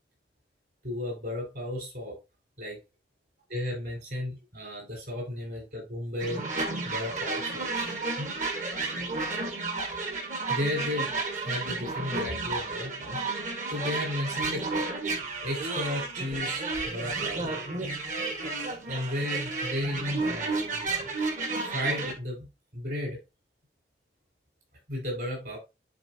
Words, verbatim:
to a vada pav shop. Like they have mentioned, uh, the shop name is the Bombay Vada Pav Shop. There they have the different variety of vada pav. So they have mentioned the extra cheese vada pav, and where they even fried the bread with the vada pav.